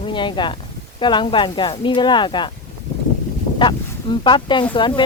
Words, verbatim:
ผู้ใหญ่กะกำลังบ้านกะมีเวลากะตับปั๊บแต่งสวนเป็น